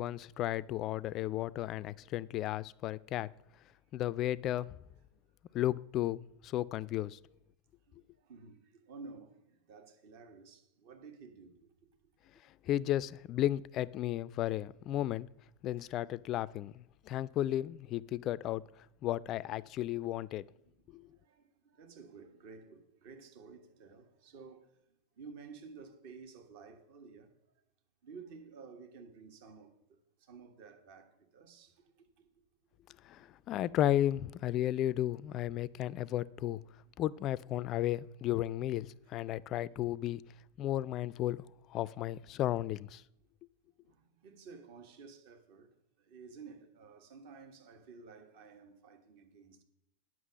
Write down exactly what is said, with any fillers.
Once tried to order a water and accidentally asked for a cat. The waiter looked too so confused. Oh no, that's hilarious. What did he do? He just blinked at me for a moment, then started laughing. Thankfully, he figured out what I actually wanted. That's a great, great, great story to tell. So, you mentioned the pace of life earlier. Do you think uh, we can bring some of the, some of that back with us? I try, I really do. I make an effort to put my phone away during meals and I try to be more mindful of my surroundings. It's a conscious effort, isn't it? Uh, sometimes I feel like I am fighting against